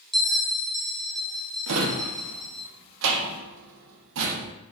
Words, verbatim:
(no speech)